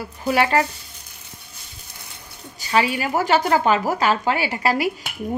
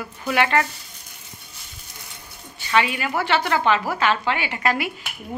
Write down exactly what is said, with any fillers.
খোলাটা ছাড়িয়ে নেব যতটা পারবো। তারপরে এটাকে আমি